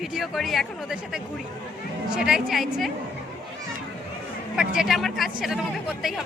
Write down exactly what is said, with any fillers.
Video করি, এখন ওদের সাথে ঘুরি, সেটাই চাইছে। বাট যেটা আমার কাজ সেটা তোমাকে করতেই হবে।